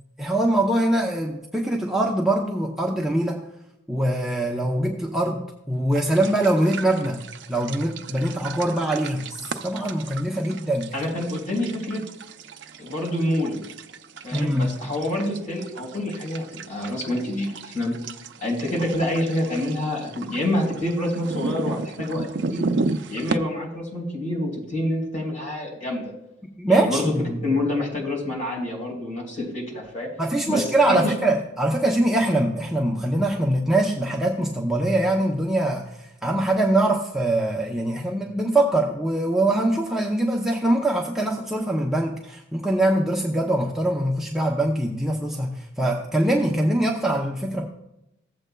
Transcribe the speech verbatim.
هو الموضوع هنا فكرة الأرض، برضو أرض جميلة. ولو جبت الأرض ويا سلام بقى لو بنيت مبنى، لو بنيت بنيت عقار بقى عليها، بس طبعا مكلفة جدا. انا كان قدامي فكره برضو مول، فاهم؟ بس امم هو برضو ستيل، هو كل حاجه هتبقى راس مال كبير، تمام؟ انت كده كده اي حاجه تعملها يا اما هتبتدي براس مال صغير وهتحتاج وقت كتير، يا اما يبقى معاك راس مال كبير وتبتدي ان انت تعمل حاجه جامده. يعني برضو ماشي. فكره المول ده محتاج راس مال عاليه، برضو نفس الفكره، فاهم؟ مفيش بس مشكلة على انا فكرة، على فكرة يا جيمي، احلم احلم، خلينا احنا بنتناقش بحاجات مستقبلية يعني الدنيا. أهم حاجة نعرف، آه، يعني احنا بن- بنفكر و- وهنشوف هنجيبها ازاي. احنا ممكن على فكرة ناخد سلفة من البنك، ممكن نعمل دراسة جدوى محترمة ونخش بيها على البنك يدينا فلوسها. فكلمني كلمني أكتر عن الفكرة.